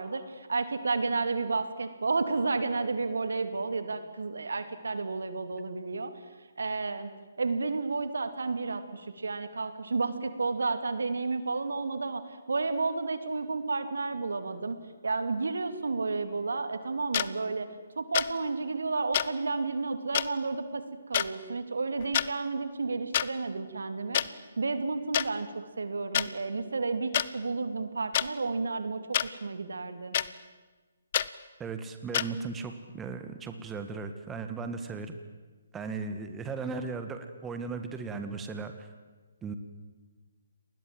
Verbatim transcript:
Erkekler genelde bir basketbol, kızlar genelde bir voleybol ya da kız, erkekler de voleybol olabiliyor. Ee, benim boy zaten bir altmış üç, yani kalkmışım, basketbol zaten deneyimim falan olmadı ama voleybolda da hiç uygun partner bulamadım. Yani giriyorsun voleybola, e, tamam mı, böyle top atamayınca gidiyorlar, atabilen birine atıyorlar, sen de orada pasif kalıyorsun. Hiç öyle denk gelmediği için geliştiremedim kendimi. Badminton'u ben çok seviyorum. E, lisede bir kişi bulurdum partner, oynardım, o çok hoşuma giderdi. Evet, badminton çok çok güzeldir, evet. Yani ben de severim. Yani her an her yerde oynanabilir yani, mesela